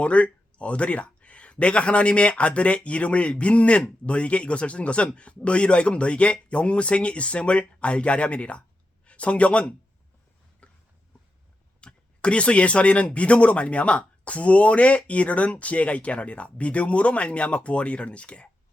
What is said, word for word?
구원을 얻으리라. 내가 하나님의 아들의 이름을 믿는 너에게 이것을 쓴 것은 너희로 하여금 너에게 영생이 있음을 알게 하려 함이니라. 성경은 그리스도 예수 안에는 믿음으로 말미암아 구원에 이르는 지혜가 있게 하리라. 믿음으로 말미암아 구원에 이르는 지혜.